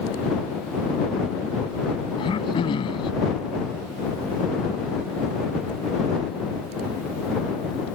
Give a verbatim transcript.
(no speech)